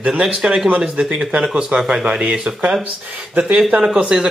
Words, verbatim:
The next card I came out is the Three of Pentacles clarified by the Ace of Cups. The Three of Pentacles is a